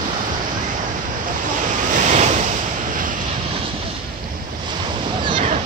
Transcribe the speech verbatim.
(no speech)